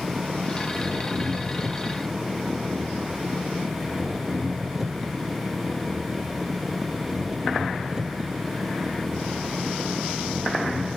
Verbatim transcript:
(no speech)